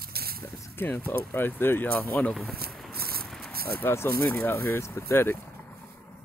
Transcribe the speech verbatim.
That's kinfolk right there, y'all. One of them. I got so many out here, it's pathetic.